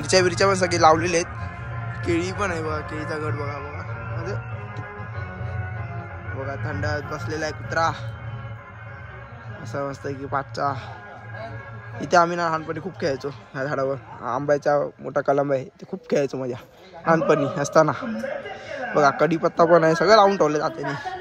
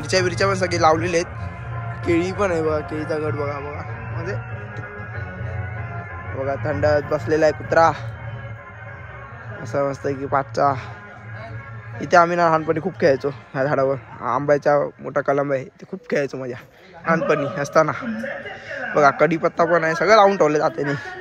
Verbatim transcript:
मिरच्या बिरच्या पण सगळे लावलेले आहेत. केळी पण आहे बघा, केळीचा गड बघा बघा म्हणजे बघा थंडात बसलेला आहे कुत्रा असा मस्त की पाचचा. इथे आम्ही ना लहानपणी खूप खेळायचो ह्या झाडावर. आंब्याचा मोठा कलम आहे ते खूप खेळायचो माझ्या लहानपणी असताना. बघा कढीपत्ता पण आहे, सगळं लावून ठेवले जाते.